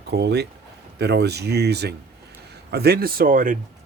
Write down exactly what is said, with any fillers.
call it, that I was using. I then decided